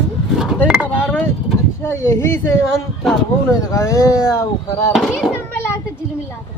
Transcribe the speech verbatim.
तरी कबाड़ में अच्छा यही से हम तारबो नहीं लगा ए वो खराब ये सब में लागत झिलमिलात